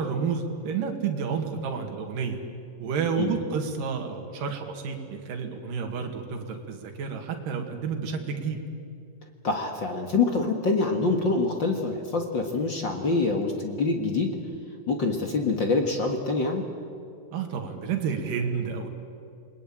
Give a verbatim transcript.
الرموز لإنها بتدّي عمق طبعًا للأغنية، ووجود قصة أو شرح بسيط بيخلّي الأغنية برضه تفضل في الذاكرة حتى لو اتقدمت بشكل جديد. صح فعلًا، في مجتمعات تانية عندهم طرق مختلفة للحفاظ على الفنون الشعبية وسط الجيل الجديد، ممكن نستفيد من تجارب الشعوب التانية يعني؟ آه طبعًا، بلاد زي الهند أو